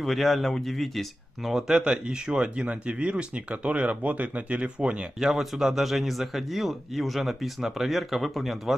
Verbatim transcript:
Вы реально удивитесь, но вот это еще один антивирусник, который работает на телефоне. Я вот сюда даже не заходил, и уже написано: проверка выполнена двадцать